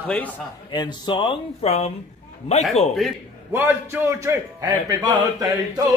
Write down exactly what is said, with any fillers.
Place and song from Michael. Happy, one, two, three. Happy birthday to